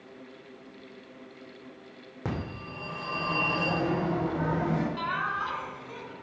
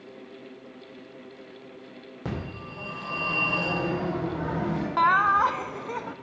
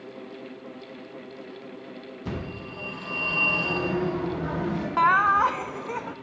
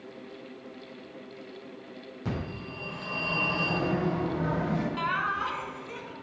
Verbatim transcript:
(no speech)